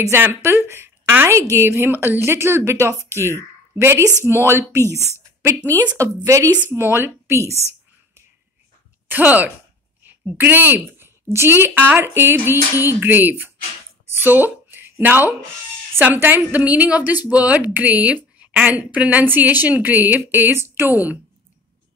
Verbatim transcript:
Example, I gave him a little bit of cake, very small piece. Bit means a very small piece. Third, grave, G R A V E, grave. So now sometimes the meaning of this word grave and pronunciation grave is tomb.